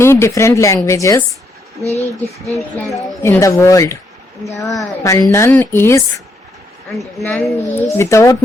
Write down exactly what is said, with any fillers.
Many different languages. Many different languages. In the world. In the world. And none is. And none is. Without